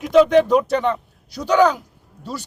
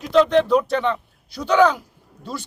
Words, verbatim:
দুষ্কৃতদের ধরছে না। সুতরাং